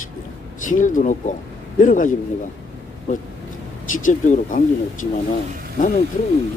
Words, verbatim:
생일도 높고 여러 가지로 내가 뭐 직접적으로 관계는 없지만은 나는 그런